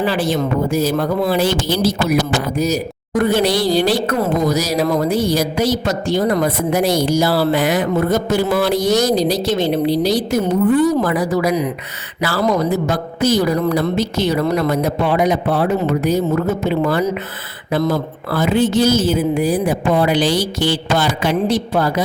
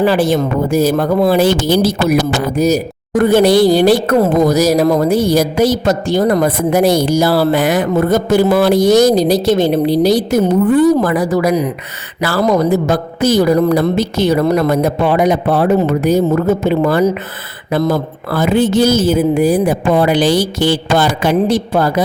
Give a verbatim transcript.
அடையும் போது, பகவானை வேண்டிக் கொள்ளும் போது, முருகனை நினைக்கும் போது நம்ம வந்து எதை பற்றியும் நம்ம சிந்தனை இல்லாமல் முருகப்பெருமானையே நினைக்க வேண்டும். நினைத்து முழு மனதுடன் நாம் வந்து பக்தியுடனும் நம்பிக்கையுடனும் நம்ம இந்த பாடலை பாடும்பொழுது முருகப்பெருமான் நம்ம அருகில் இருந்து இந்த பாடலை கேட்பார். கண்டிப்பாக